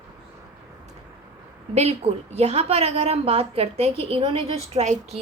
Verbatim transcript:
बिल्कुल, यहाँ पर अगर हम बात करते हैं कि इन्होंने जो स्ट्राइक की